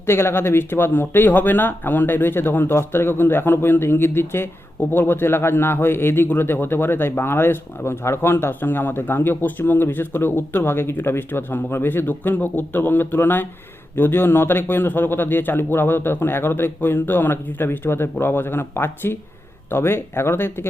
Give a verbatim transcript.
প্রত্যেক এলাকাতে বৃষ্টিপাত মোটেই হবে না এমনটাই রয়েছে। তখন দশ তারিখেও কিন্তু এখনও পর্যন্ত ইঙ্গিত দিচ্ছে উপকূলবর্তী এলাকা না হয়ে এই দিকগুলোতে হতে পারে। তাই বাংলাদেশ এবং ঝাড়খণ্ড তার সঙ্গে আমাদের গাঙ্গেয় পশ্চিমবঙ্গে বিশেষ করে উত্তর ভাগে কিছুটা বৃষ্টিপাত সম্ভাবনা বেশি। দক্ষিণবঙ্গ উত্তরবঙ্গের তুলনায় যদিও ন তারিখ পর্যন্ত সতর্কতা দিয়ে চালু পূর্বাভাস, এখন এগারো তারিখ পর্যন্ত আমরা কিছুটা বৃষ্টিপাতের পূর্বাভাস এখানে পাচ্ছি। তবে এগারো তারিখ থেকে